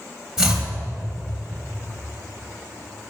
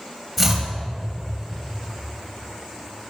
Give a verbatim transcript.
(no speech)